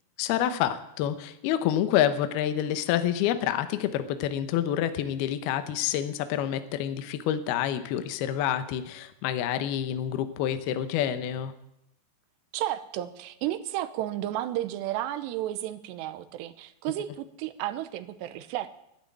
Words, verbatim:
Sarà fatto. Io comunque vorrei delle strategie pratiche per poter introdurre temi delicati senza però mettere in difficoltà i più riservati, magari in un gruppo eterogeneo. Certo, inizia con domande generali o esempi neutri, così Mhm. tutti hanno il tempo per riflettere.